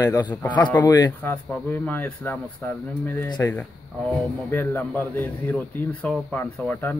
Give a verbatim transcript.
تاسو په خاص په بوي خاص په بوي ما اسلام استاد نوم مې دی. صحیح ده. او موبایل نمبر دی زیرو تین سو پانچ سو اٹھانوے